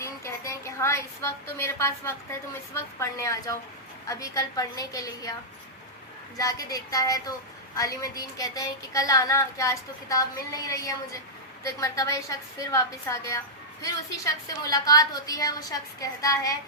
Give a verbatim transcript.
कहते हैं कि हाँ इस वक्त तो मेरे पास वक्त है, तुम इस वक्त पढ़ने आ जाओ। अभी कल पढ़ने के लिए गया, जाके देखता है तो आलिम दीन कहते हैं कि कल आना, कि आज तो किताब मिल नहीं रही है मुझे। तो एक मरतबा ये शख्स फिर वापस आ गया, फिर उसी शख्स से मुलाकात होती है। वो शख्स कहता है